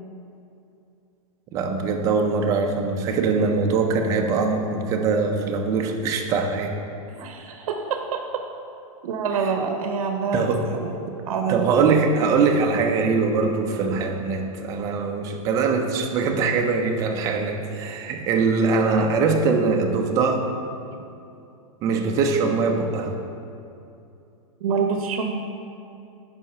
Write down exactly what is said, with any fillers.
لا بجد أول مرة أعرف، أنا فاكر إن الموضوع كان هيبقى أعمق من كده في العمود الفقري بتاعها يعني. لا لا لا، هي عندها طب طب عضلات. هقول لك هقول لك على حاجة غريبة برضو في الحيوانات. أنا مش بدأنا نكتشف بجد حاجات غريبة عن الحيوانات. ال... أنا عرفت إن الضفدع مش بتشرب مية بقها. امال بتشرب؟